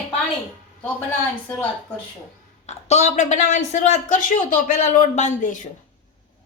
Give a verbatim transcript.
પાણી તો બનાવવાની શરૂઆત કરશું. તો આપણે બનાવવાની શરૂઆત કરશું તો પહેલાં લોટ બાંધી દઈશું.